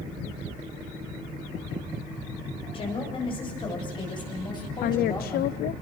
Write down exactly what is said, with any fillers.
General and Missus Phillips gave us the most. Are there children?